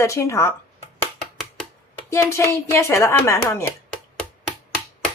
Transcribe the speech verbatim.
的抻长，边抻边甩到案板上面。